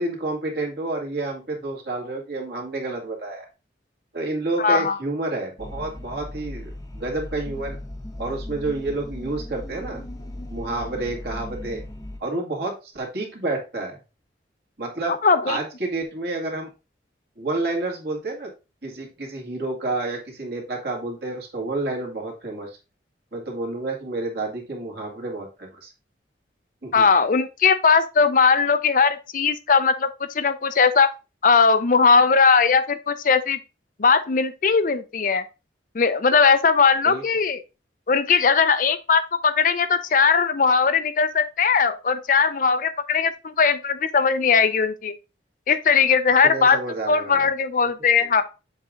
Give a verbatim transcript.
Incompetent हो और ये हम पे दोष डाल रहे हो कि हम हमने गलत बताया है। तो इन लोगों का हाँ, एक हाँ। ह्यूमर है, बहुत बहुत ही गजब का ह्यूमर और उसमें जो ये लोग यूज़ करते हैं ना, मुहावरे, कहावतें और वो बहुत सटीक बैठता है। हाँ, मतलब हाँ, आज बिल्कुल। के डेट में अगर हम वन लाइनर्स बोलते हैं ना, किसी किसी हीरो का या किसी नेता का बोलते हैं, उसका वन लाइनर बहुत फेमस। मैं तो बोलूँगा कि मेरे दादी के मुहावरे बहुत फेमस हैं। जी। हाँ, उनके पास तो मान लो कि हर चीज़ का मतलब कुछ न कुछ ऐसा अ, मुहावरा या फिर कुछ ऐसी बात मिलती ही मिलती है। म मतलब ऐसा मान लो कि बिल्कुल। उनकी अगर एक बात को पकड़ेंगे तो चार मुहावरे निकल सकते हैं और चार मुहावरे पकड़ेंगे तो तुमको एक बात भी समझ नहीं आएगी उनकी। इस तरीके से हर नहीं बात को समझ आने वाला तोड़-मरोड़ के बोलते हैं। है। हाँ।